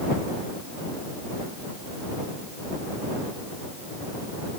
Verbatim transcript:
(no speech)